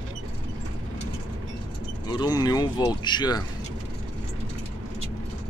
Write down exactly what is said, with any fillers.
Румни у вълче.